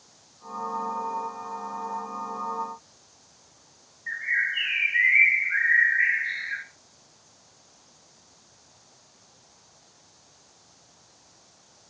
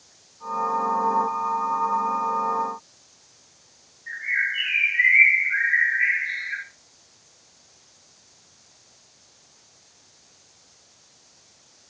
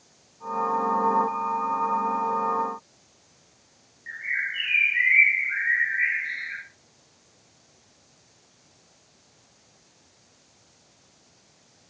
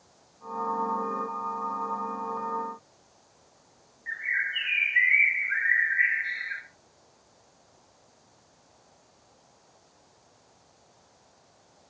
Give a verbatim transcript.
(no speech)